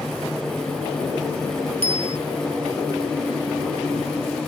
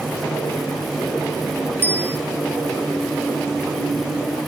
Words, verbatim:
(no speech)